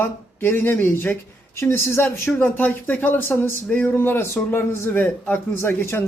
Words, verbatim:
gerilemeyecek. Şimdi sizler şuradan takipte kalırsanız ve yorumlara sorularınızı ve aklınıza geçen